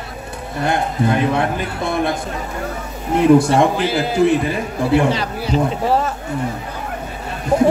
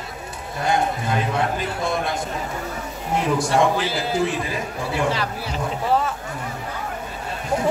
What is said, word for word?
นะฮะไข่หวานเล็กโตลักษณะมีลูกสาวกินกับจุ้ยใช่ไหมต่อเบี้ยว